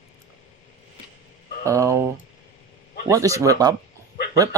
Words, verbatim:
Uh, what is web app? Web